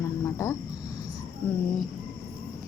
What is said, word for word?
అనమాట.